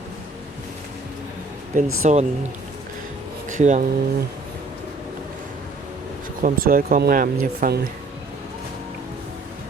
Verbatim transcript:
เป็นโซนเครื่องความสวยความงามอยู่ฟังนี่